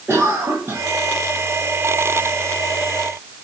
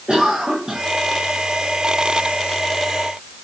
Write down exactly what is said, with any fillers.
(no speech)